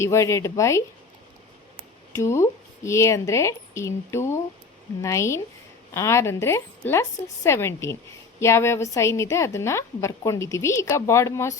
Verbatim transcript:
Divided by two, A ಅಂದರೆ into nine, R ಅಂದರೆ plus seventeen. ಯಾವ್ಯಾವ ಸೈನ್ ಇದೆ ಅದನ್ನು ಬರ್ಕೊಂಡಿದ್ದೀವಿ. ಈಗ ಬಾಡಿ ಮಾಸ್